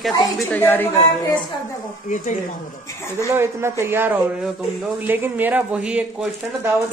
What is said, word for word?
क्या तुम भी तैयारी कर रहे हो? ये चलो इतना तैयार हो रहे हो तुम लोग, लेकिन मेरा वही एक क्वेश्चन है, दावत